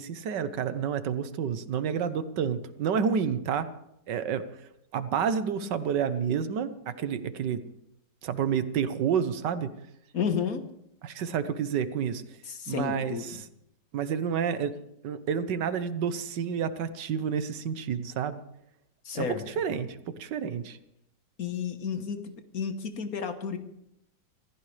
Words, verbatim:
sincero, cara, não é tão gostoso. Não me agradou tanto. Não é ruim, tá? É, é- a base do sabor é a mesma, aquele, aquele sabor meio terroso, sabe? Uhum. Acho que você sabe o que eu quis dizer com isso. Sei. Mas, mas ele não é, é- ele não tem nada de docinho e atrativo nesse sentido, sabe? É um pouco Certo. diferente, um pouco diferente. E em que, em que temperatura